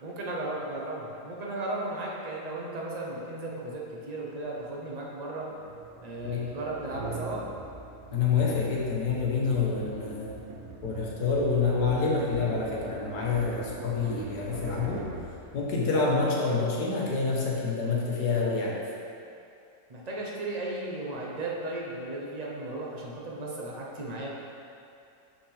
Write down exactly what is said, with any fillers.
ممكن اجربها ممكن اجربها معاك لو انت مثلا بتنزل حجوزات كتير وكده تاخدني معاك مره. آه، نجرب نلعبها سوا. انا موافق جدا، يلا بينا ون- ونختار ون- واعلمك اللعبه. على فكره انا معايا اصحابي بيعرفوا يلعبوا، ممكن تلعب ماتش او ماتشين هتلاقي نفسك اندمجت فيها أوي يعني. محتاج اشتري اي معدات طيب غير دي قبل ما اروح عشان خاطر بس ابقى حاجتي معايا.